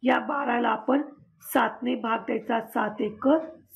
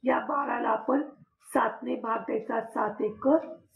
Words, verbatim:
या बाराला आपण सातने भाग द्यायचा, सात एक